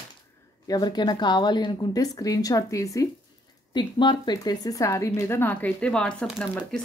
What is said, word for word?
ఎవరికైనా కావాలి అనుకుంటే స్క్రీన్ షాట్ తీసి టిక్ మార్క్ పెట్టేసి శారీ మీద నాకైతే వాట్సాప్ నెంబర్కి